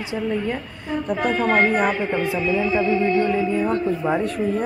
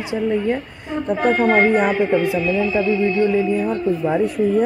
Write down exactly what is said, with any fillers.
चल रही है। तब तक हम अभी यहाँ पे कभी सम्मेलन का भी वीडियो ले लिए हैं और कुछ बारिश हुई है।